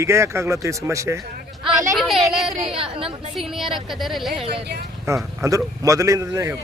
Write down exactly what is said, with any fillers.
ಈಗ ಯಾಕೆ ಆಗ್ಲತ್ತ ಈ ಸಮಸ್ಯೆ? ನಮ್ ಸೀನಿಯರ್ ಅಕ್ಕದರೆಲ್ಲ ಹೇಳ್ಯಾರ. ಹಾ, ಅಂದ್ರು ಮೊದಲಿಂದನೇ